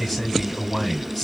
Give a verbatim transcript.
S A B away.